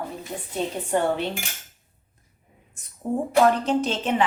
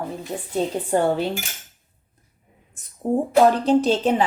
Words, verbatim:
I will just take a serving scoop, or you can take a knife.